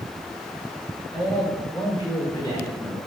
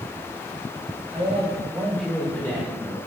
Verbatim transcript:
I have one here today.